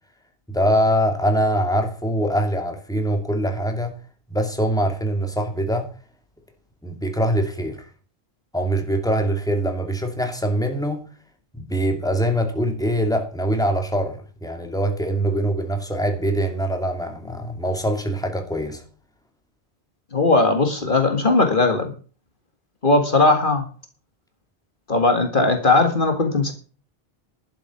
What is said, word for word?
ده انا عارفه واهلي عارفينه وكل حاجة، بس هم عارفين ان صاحبي ده بيكره لي الخير، او مش بيكره لي الخير، لما بيشوفني احسن منه بيبقى زي ما تقول ايه، لا ناويني على شر، يعني اللي هو كأنه بينه وبين نفسه قاعد بيدعي ان انا لا ما ما, ما اوصلش لحاجة كويسة. هو بص الأغلب، مش هقول لك الاغلب، هو بصراحه طبعا انت انت عارف ان انا كنت